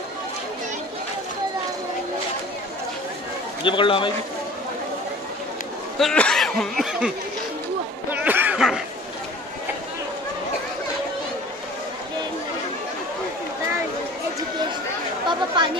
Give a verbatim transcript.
ये पकड़ लो भाई। पापा पानी